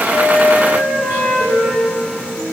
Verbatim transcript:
(no speech)